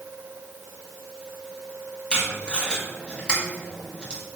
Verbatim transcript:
(no speech)